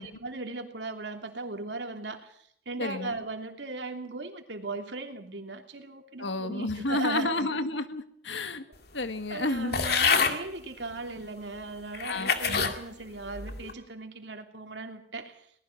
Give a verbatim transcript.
என்னைக்காவது வெளியில போலாம் இவளான்னு பார்த்தா ஒரு வாரம் வந்தா. ரெண்டாவது சரிங்க. வாரம் வந்துட்டு ஐ am going with my boy friend அப்டின்னா. சரி ஓகேடி ஓ! போடி. சரிங்க. ஆ கேள்வி கேட்க ஆள் இல்லங்க. அதனால ஆ. அப்படியே போயிடுச்சுங்க. சரி யாருமே பேச்சு துணைக்கு இல்ல அட போங்கடான்னு விட்டேன்.